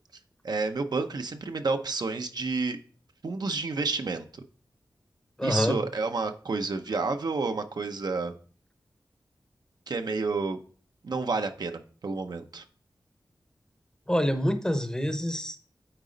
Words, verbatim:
É, meu banco, ele sempre me dá opções de fundos de investimento. Isso Aham. é uma coisa viável ou é uma coisa que é meio não vale a pena pelo momento? Olha, muitas vezes.